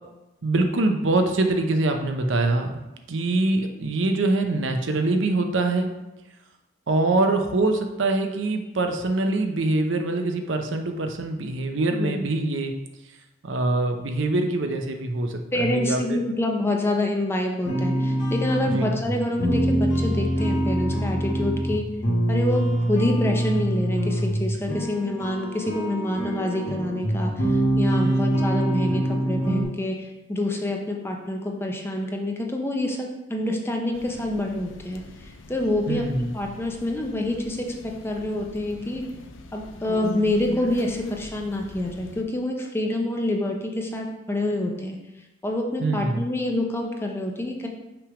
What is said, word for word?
बिल्कुल, बहुत अच्छे तरीके से आपने बताया कि ये जो है नेचुरली भी होता है और हो सकता है कि पर्सनली बिहेवियर मतलब किसी पर्सन टू पर्सन बिहेवियर में भी ये बिहेवियर की वजह से भी हो सकता है पेरेंट्स या से भी फिर मतलब बहुत ज़्यादा इम्बाइब होता है। लेकिन अगर जी बहुत सारे घरों में देखिए बच्चे देखते हैं पेरेंट्स का एटीट्यूड कि अरे वो खुद ही प्रेशर नहीं ले रहे हैं किसी चीज़ का, किसी मेहमान किसी को मेहमान नवाज़ी कराने का या बहुत ज़्यादा महँगे कपड़े पहन के दूसरे अपने पार्टनर को परेशान करने का, तो वो ये सब अंडरस्टैंडिंग के साथ बड़े होते हैं। फिर वो भी अपने हम्म पार्टनर्स में ना वही चीज़ एक्सपेक्ट कर रहे होते हैं कि अब अ, मेरे को भी ऐसे परेशान ना किया जाए, क्योंकि वो एक फ्रीडम और लिबर्टी के साथ पड़े हुए होते हैं और वो अपने पार्टनर हम्म में ये लुक आउट कर रहे होते हैं कि